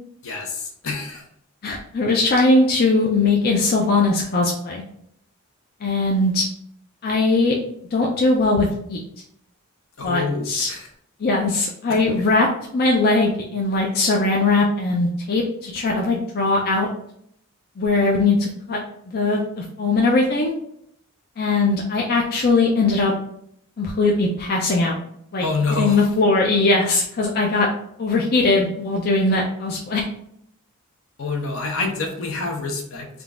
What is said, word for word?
Yes. I was trying to make a Sylvanas cosplay, and I don't do well with heat. But oh. yes, I wrapped my leg in like saran wrap and tape to try to like draw out where I would need to cut the, the foam and everything. And I actually ended up completely passing out, like oh, no. hitting the floor. Yes, because I got overheated while doing that cosplay. Oh no, I, I definitely have respect